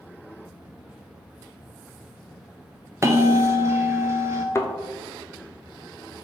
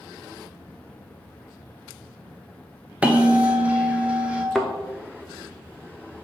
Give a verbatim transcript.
(no speech)